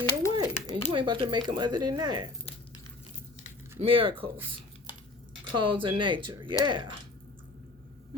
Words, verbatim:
either way. And you ain't about to make them other than that. Miracles. Codes of nature. Yeah.